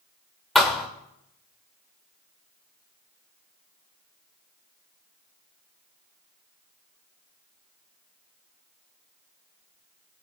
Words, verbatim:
(no speech)